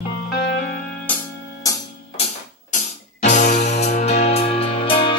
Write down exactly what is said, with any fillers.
(no speech)